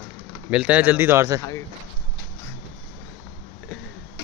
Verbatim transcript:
मिलते हैं जल्दी द्वार से।